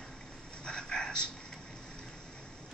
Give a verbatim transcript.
Let it pass.